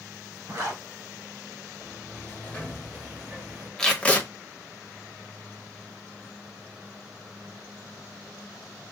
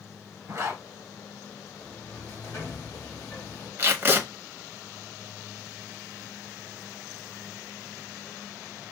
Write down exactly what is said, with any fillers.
(no speech)